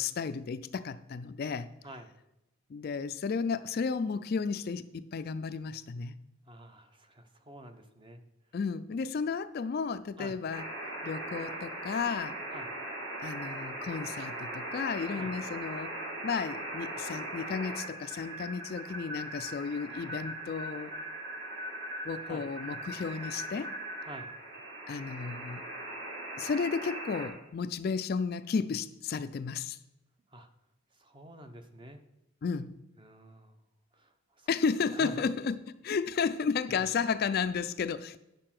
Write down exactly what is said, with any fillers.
スタイルで行きたかったので、はい。で、それがそれを目標にして、いいっぱい頑張りましたね。ああ、そりゃそうなんですね。うん。で、その後も例はい。えば旅行とか、はい。あの、コンサートとか、いろはい。んなその、まあ、にさんにかげつとかさんかげつおきになんかそういうイベントをこはい。う目標にしてはい。あの、それで結構モチベーションがキープしされてます。あ、そうなんですね。うん。うーん。そっか。なんかうん。浅はかなんですけど。